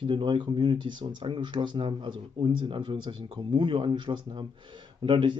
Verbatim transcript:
viele neue Communities uns angeschlossen haben, also uns in Anführungszeichen Communio angeschlossen haben. Und dadurch